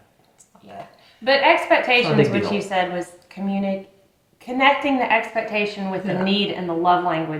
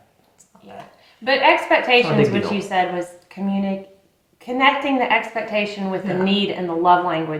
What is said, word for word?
Yeah. But expectations, which you said was communi- connecting the expectation with yeah. the need and the love language